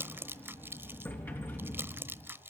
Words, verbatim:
(no speech)